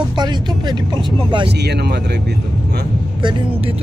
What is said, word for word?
Pa rito, pwede pang sumabay. Si Ian ang madrive dito, ha? Pwede dito